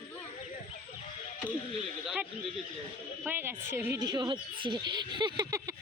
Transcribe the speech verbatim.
হয়ে গেছে, ভিডিও হচ্ছে।